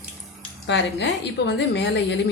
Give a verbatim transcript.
பாருங்கள். இப்போ வந்து மேலே எலுமி